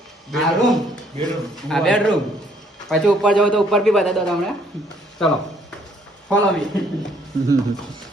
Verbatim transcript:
આ room bedroom આ bedroom પછી ઉપર જાવ તો ઉપર બી બતા દો તમને ચલો ફોલો મી